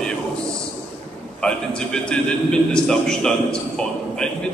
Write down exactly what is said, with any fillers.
Matthäus. Halten Sie bitte den Mindestabstand von ein Meter.